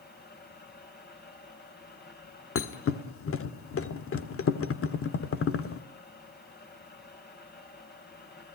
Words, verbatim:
(no speech)